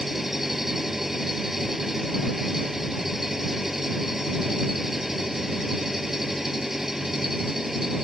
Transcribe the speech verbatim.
(no speech)